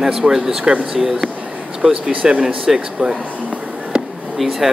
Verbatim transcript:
That's where the discrepancy is. It's supposed to be seven and six, but these have